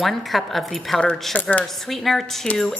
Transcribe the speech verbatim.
one cup of the powdered sugar sweetener to